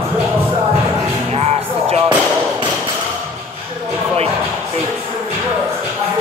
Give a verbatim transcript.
Ah, it's the jaw. Good fight. Good.